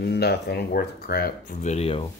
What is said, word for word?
Nothing worth crap for video.